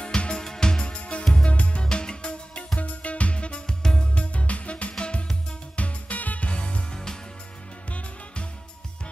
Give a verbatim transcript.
(no speech)